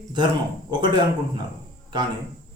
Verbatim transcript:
ధర్మం ఒకటి అనుకుంటున్నారు, కానీ